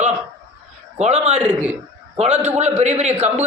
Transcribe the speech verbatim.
குளம் குளம் மாதிரி இருக்குது. குளத்துக்குள்ளே பெரிய பெரிய கம்பு